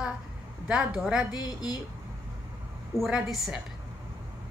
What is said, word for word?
da doradi i uradi sebe.